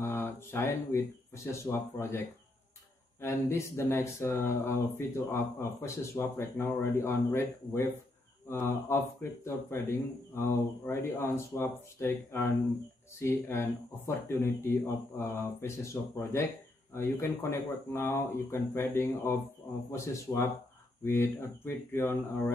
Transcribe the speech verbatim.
uh, Shine with VersaSwap project. And this is the next uh, uh, feature of uh, VersaSwap right now, already on red wave uh, of crypto trading, uh, already on swap, stake, and see an opportunity of uh, VersaSwap project. Uh, you can connect right now, you can trading of uh, VersaSwap with a Patreon. Uh,